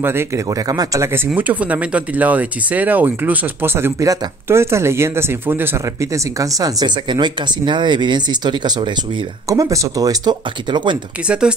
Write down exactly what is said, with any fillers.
de Gregoria Camacho, a la que sin mucho fundamento han tildado de hechicera o incluso esposa de un pirata. Todas estas leyendas e infundios se repiten sin cansancio, pese a que no hay casi nada de evidencia histórica sobre su vida. ¿Cómo empezó todo esto? Aquí te lo cuento. Quizá todo